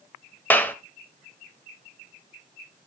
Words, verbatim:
(no speech)